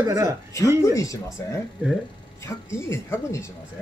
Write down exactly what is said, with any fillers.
だからひゃくにしません？え？ひゃくいいねひゃくにしません？